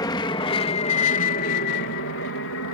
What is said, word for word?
(no speech)